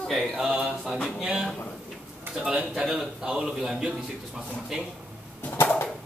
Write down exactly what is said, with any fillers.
Oke, okay, uh, selanjutnya kalian cari tahu lebih lanjut di situs masing-masing.